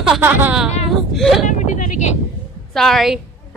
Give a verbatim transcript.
Never do that again. Sorry.